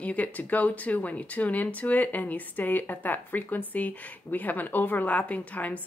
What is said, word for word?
you get to go to when you tune into it and you stay at that frequency. We have an overlapping time